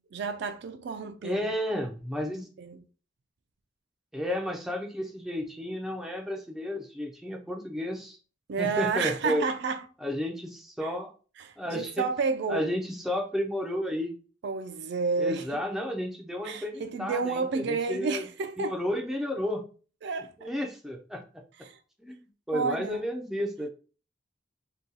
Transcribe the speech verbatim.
Já tá tudo corrompido. É, mas esse, é, mas sabe que esse jeitinho não é brasileiro, esse jeitinho é português. É. A gente só a, a gente, gente só pegou. A gente só aprimorou aí. Pois é. Exato, não, a gente deu uma implementada. A gente deu um upgrade. Piorou e melhorou. Isso. Foi Olha, mais ou menos isso.